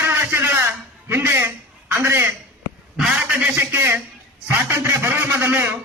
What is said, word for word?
ವರ್ಷಗಳ ಹಿಂದೆ ಅಂದ್ರೆ ಭಾರತ ದೇಶಕ್ಕೆ ಸ್ವಾತಂತ್ರ್ಯ ಬರುವ ಮೊದಲು